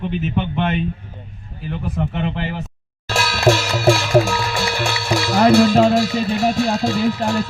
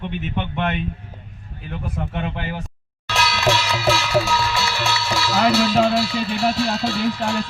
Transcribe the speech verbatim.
બી દીપકભાઈ એ લોકો સહકારો પાડ્યા આ બંધારણ છે જેનાથી આખો દેશ ચાલે છે।